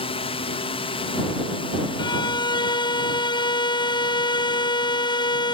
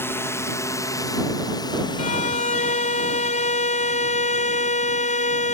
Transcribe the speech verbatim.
(no speech)